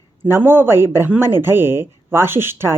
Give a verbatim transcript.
Namo why బ్రహ్మనిధయే వాసిష్ఠాయ